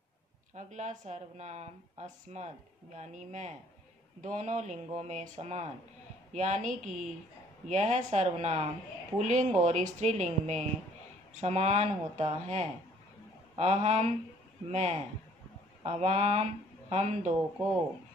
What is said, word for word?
अगला सर्वनाम अस्मद यानी मैं, दोनों लिंगों में समान, यानी कि यह सर्वनाम पुल्लिंग और स्त्रीलिंग में समान होता है। अहम मैं, अवाम हम दो को,